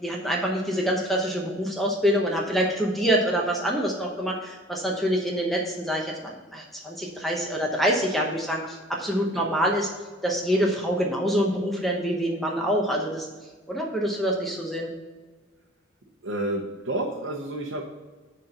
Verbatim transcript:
Die hatten einfach nicht diese ganz klassische Berufsausbildung und haben vielleicht studiert oder was anderes noch gemacht, was natürlich in den letzten, sage ich jetzt mal, zwanzig, dreißig oder dreißig Jahren, würde ich sagen, absolut normal ist, dass jede Frau genauso einen Beruf lernt wie, wie ein Mann auch. Also das, oder würdest du das nicht so sehen? Äh, doch, also so, ich habe